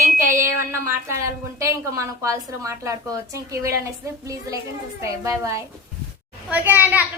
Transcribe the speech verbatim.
ఇంకా ఏమన్నా మాట్లాడాలనుకుంటే ఇంకా మనం కాల్స్ లో మాట్లాడుకోవచ్చు. ఇంక ఈ వీడియో నచ్చితే please like and subscribe. Bye bye. Okay అండి.